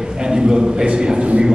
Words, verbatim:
and you will basically have to rewrite